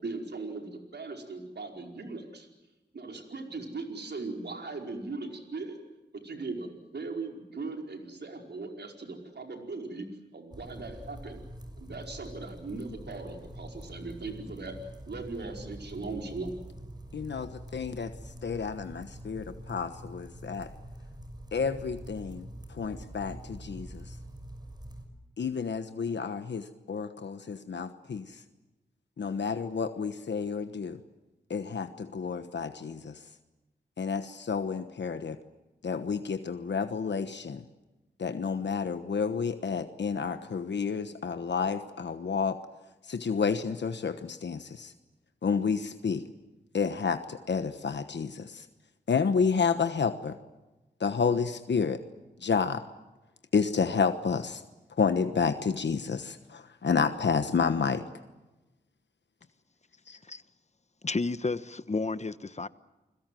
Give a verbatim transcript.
being thrown over the banisters by the eunuchs. Now, the scriptures didn't say why the eunuchs did it, but you gave a very good example as to the probability of why that happened. And that's something I've never thought of, Apostle Samuel. Thank you for that. Love you all. Say shalom, shalom. You know, the thing that stayed out of my spirit, Apostle, is that everything points back to Jesus. Even as we are his oracles, his mouthpiece, no matter what we say or do, it has to glorify Jesus. And that's so imperative that we get the revelation that no matter where we're at in our careers, our life, our walk, situations or circumstances, when we speak, it has to edify Jesus. And we have a helper. The Holy Spirit job is to help us point it back to Jesus. And I pass my mic. Jesus warned his disciples.